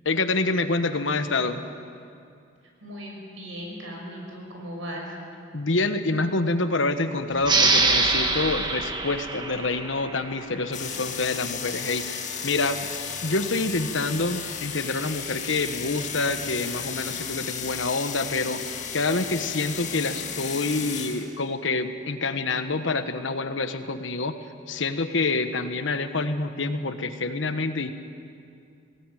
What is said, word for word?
Hey, Katherine, que me cuenta cómo has estado. Muy bien, Cami, ¿y tú cómo vas? Bien y más contento por haberte encontrado porque necesito respuestas del reino tan misterioso que son ustedes las mujeres. Hey, mira, yo estoy intentando entender a una mujer que me gusta, que más o menos siento que tengo buena onda, pero cada vez que siento que la estoy como que encaminando para tener una buena relación conmigo, siento que también me alejo al mismo tiempo porque genuinamente